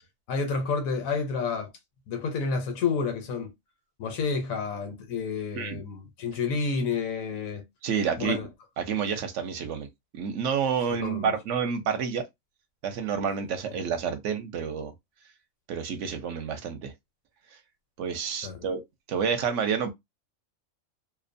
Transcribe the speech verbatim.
Hay otros cortes, hay otra. Después tenés las achuras que son molleja, eh, Mm. chinchulines. Sí, aquí, Bueno, aquí mollejas también se comen. No se en, comen. bar- no en parrilla, se hacen normalmente asa- en la sartén, pero, pero sí que se comen bastante. Pues te, Claro. te voy a dejar, Mariano,